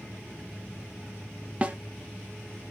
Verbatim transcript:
(no speech)